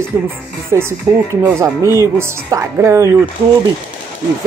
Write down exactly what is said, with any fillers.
do Facebook, meus amigos, Instagram, YouTube. E